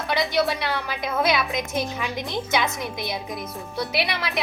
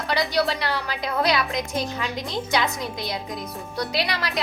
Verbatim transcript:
અડદિયો બનાવવા માટે હવે આપણે છે ખાંડની ચાસણી તૈયાર કરીશું. તો તેના માટે